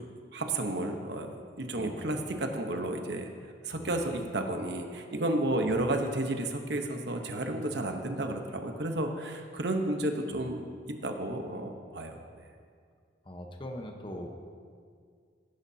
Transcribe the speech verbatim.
합성물, 어, 일종의 플라스틱 같은 걸로 이제 섞여서 있다 보니 이건 뭐 여러 가지 재질이 섞여 있어서 재활용도 잘 안 된다 그러더라고요. 그래서 그런 문제도 좀 있다고 어, 봐요. 네. 아 어떻게 보면은 또